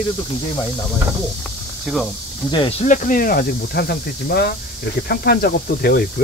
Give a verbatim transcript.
도 굉장히 많이 남아있고 지금 이제 실내 클리닝을 아직 못한 상태지만 이렇게 평판 작업도 되어 있고요.